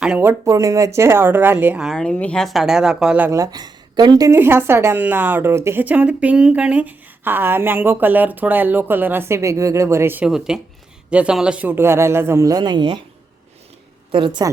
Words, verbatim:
आणि वटपौर्णिमेचे ऑर्डर आले आणि मी ह्या साड्या दाखवावं लागला. कंटिन्यू ह्या साड्यांना ऑर्डर होती. ह्याच्यामध्ये पिंक आणि हा मँगो कलर, थोडा येल्लो कलर असे वेगवेगळे बरेचसे होते, ज्याचं मला शूट करायला जमलं नाही आहे. तर चालेल.